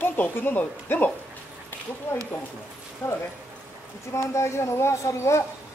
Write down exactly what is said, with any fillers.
ポンと置くのでも僕はいいと思ってます。ただね、一番大事なのは、猿は